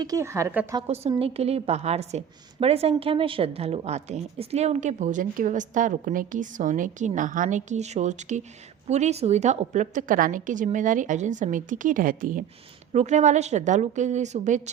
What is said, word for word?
की हर कथा को सुनने के लिए बाहर से बड़ी संख्या में श्रद्धालु आते हैं, इसलिए उनके भोजन की व्यवस्था, रुकने की, सोने की, नहाने की, शौच की पूरी सुविधा उपलब्ध कराने की जिम्मेदारी आयोजन समिति की रहती है। रुकने वाले श्रद्धालु के लिए सुबह